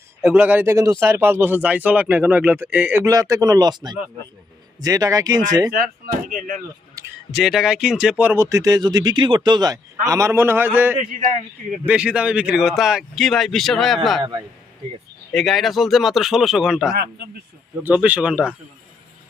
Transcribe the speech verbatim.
এগুলা গাড়িতে কিন্তু চার পাঁচ বছর যাই চলাক না কেন এগুলাতে এগুলাতে কোনো লস নাই। যে টাকায় কিনছে যে টাকায় কিনছে পরবর্তীতে যদি বিক্রি করতেও যায় আমার মনে হয় যে বেশি দামে বিক্রি করবে। তা কি ভাই বিশ্বাস হয় আপনার? এই গাড়িটা চলছে মাত্র ষোলোশো ঘন্টা, চব্বিশশো ঘন্টা।